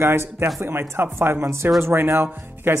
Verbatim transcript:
Guys, definitely on my top five Monsteras right now. If you guys